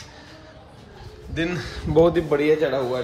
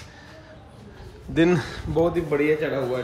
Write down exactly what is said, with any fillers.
दिन बहुत ही बढ़िया चढ़ा हुआ है।